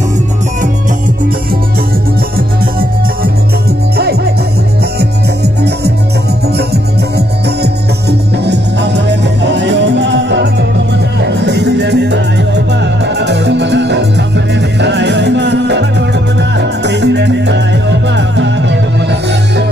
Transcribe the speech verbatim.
(no speech)